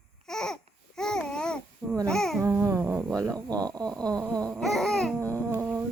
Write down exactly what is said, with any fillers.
Wala ko. Wala ko.